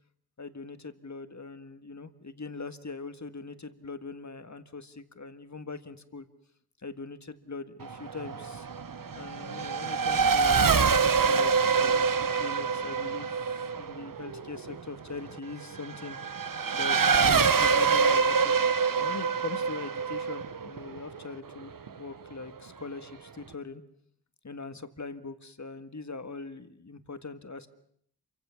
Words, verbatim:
I donated blood. And you know, again last year I also donated blood when my aunt was sick, and even back in school I donated blood a few times. And you know, when it comes to like domestic clinics, I believe the healthcare sector of charity is something that needs to be added more into. And when it comes to education, you know, we have charity work like scholarships, tutoring, you know, and supplying books, and these are all important aspects